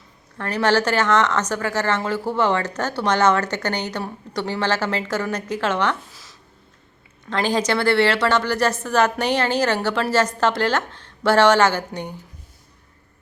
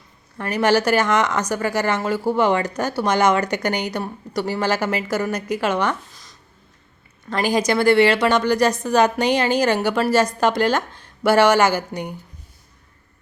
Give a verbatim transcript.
आणि मला तरी हा असा प्रकार रांगोळी खूप आवडतं. तुम्हाला आवडते का नाही तर तुम्ही मला कमेंट करून नक्की कळवा. आणि ह्याच्यामध्ये वेळ पण आपलं जास्त जात नाही आणि रंग पण जास्त आपल्याला भरावा लागत नाही.